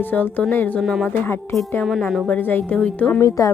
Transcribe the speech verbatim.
চলতো না, এর জন্য আমাদের হাঁটতে হাঁটতে আমার নানু বাড়ি যাইতে হইতো। আমি তার